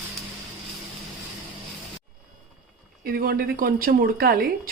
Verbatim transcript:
ఇదిగోండి, ఇది కొంచెం ఉడకాలి.